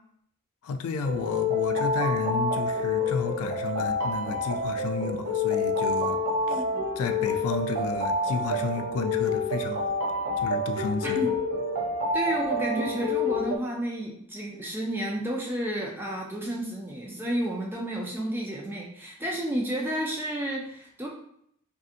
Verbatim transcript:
啊，对呀，我我这代人就是正好赶上了那个计划生育嘛，所以就在北方这个计划生育贯彻的非常好，就是独生子。对，我感觉全中国的话，那几十年都是啊、独生子女，所以我们都没有兄弟姐妹。但是你觉得是独